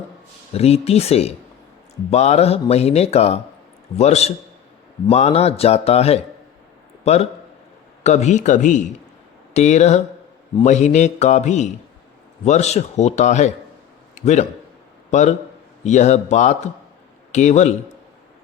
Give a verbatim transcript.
रीति से बारह महीने का वर्ष माना जाता है, पर कभी कभी तेरह महीने का भी वर्ष होता है। विराम। पर यह बात केवल